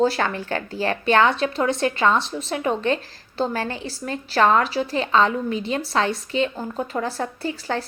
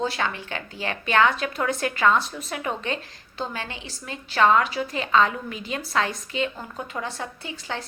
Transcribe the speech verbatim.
वो शामिल कर दिया है। प्याज जब थोड़े से ट्रांसलूसेंट हो गए तो मैंने इसमें चार जो थे आलू मीडियम साइज़ के, उनको थोड़ा सा थिक स्लाइस